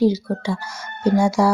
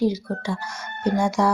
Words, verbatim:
ഇരിക്കൂട്ടോ. പിന്നെ അതാ